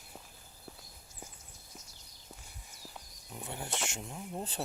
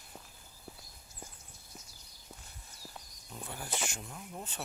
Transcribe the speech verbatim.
Вона що, ну, ну,